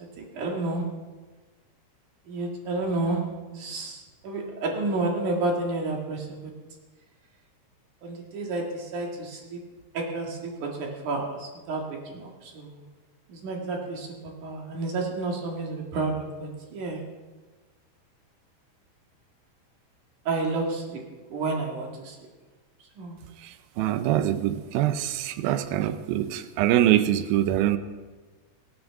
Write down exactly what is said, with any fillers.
I think I don't know. Yet I don't know. This, every, I don't know. I don't know about any other person, but on the days I decide to sleep, I can sleep for twenty-four hours without waking up. So it's not exactly a superpower, and it's actually not something to be proud of. But yeah, I love sleep when I want to sleep. So Wow, that's a good. That's that's kind of good. I don't know if it's good. I don't.